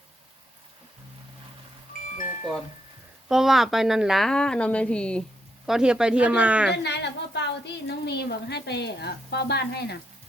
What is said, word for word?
ดูก่อนก็ว่าไปนั่นละน้องแม่พีก็เทียบไปเทียบมาเรื่องไหนล่ะพ่อเปาที่น้องเมย์บอกให้ไปเฝ้าบ้านให้น่ะ